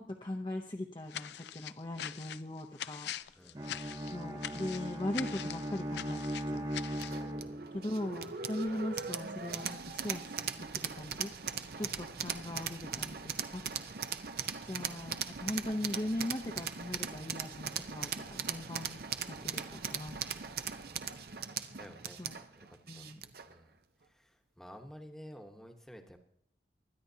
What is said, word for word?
考えすぎちゃうじゃん、さっきの親にどう言おうとか、もうで悪いことばっかり考えてるけど、人に話すとそれはなんかシェアできる感じ、ちょっと負担が下りる感じとか、じゃあ本当に留年になってから考えればいいやそのことはとか順番やってるかな。だよね。そう、よかった。うん、まああんまりね思い詰めて